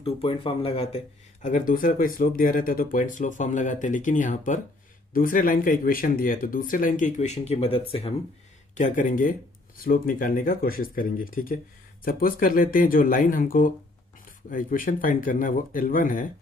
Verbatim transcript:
Two point form लगाते। अगर दूसरा कोई स्लोप दिया रहता है तो पॉइंट स्लोप फॉर्म लगाते, लेकिन यहाँ पर दूसरे लाइन का इक्वेशन दिया है तो दूसरे लाइन के इक्वेशन की मदद से हम क्या करेंगे, स्लोप निकालने का कोशिश करेंगे। ठीक है, सपोज कर लेते हैं जो लाइन हमको इक्वेशन फाइंड करना है वो एल वन है